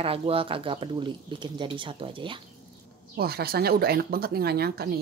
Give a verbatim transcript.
Cara gue kagak peduli, bikin jadi satu aja ya. Wah, rasanya udah enak banget nih, gak nyangka nih.